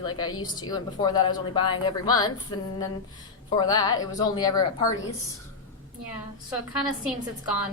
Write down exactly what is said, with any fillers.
like I used to, and before that I was only buying every month, and then before that it was only ever at parties. Yeah, so it kind of seems it's gone